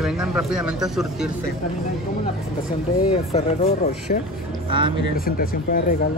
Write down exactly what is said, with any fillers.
Vengan rápidamente a surtirse. También hay como una presentación de Ferrero Rocher. Ah, miren. Presentación para regalar.